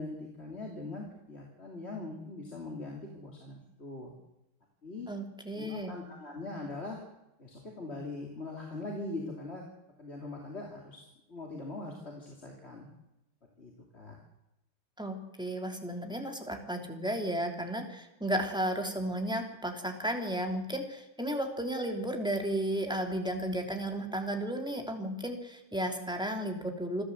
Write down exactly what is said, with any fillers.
gantikannya dengan kegiatan yang mungkin bisa mengganti kebosanan itu. Tapi memang Oke. tantangannya adalah besoknya kembali melelahkan lagi gitu, karena pekerjaan rumah tangga harus mau tidak mau harus tetap diselesaikan. Seperti itu, Kak. Oke, wah sebenarnya masuk akal juga ya, karena nggak harus semuanya aku paksakan ya. Mungkin ini waktunya libur dari eh, bidang kegiatan yang rumah tangga dulu nih. Oh mungkin ya sekarang libur dulu